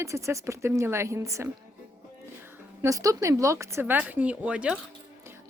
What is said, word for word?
Це спортивні легінси. Наступний блок – це верхній одяг.